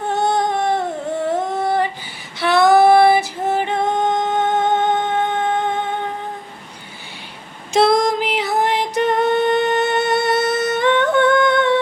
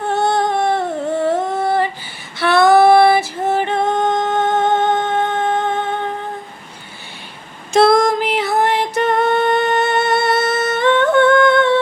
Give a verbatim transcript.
হাওয়া ঝোড়ো তুমি